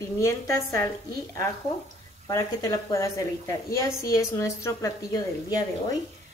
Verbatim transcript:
pimienta, sal y ajo para que te la puedas deleitar. Y así es nuestro platillo del día de hoy.